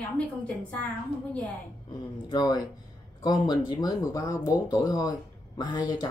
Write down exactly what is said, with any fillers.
Ổng đi công trình xa, ổng không có về. Ừ, rồi con mình chỉ mới mười ba, bốn tuổi thôi mà hai vợ chồng